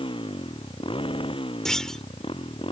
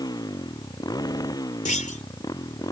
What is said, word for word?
(no speech)